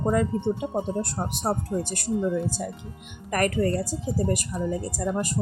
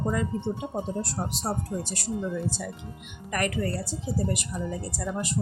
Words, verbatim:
পকোড়ার ভিতরটা কতটা সফট হয়েছে, সুন্দর হয়েছে আর কি, টাইট হয়ে গেছে, খেতে বেশ ভালো লেগেছে। আর আমার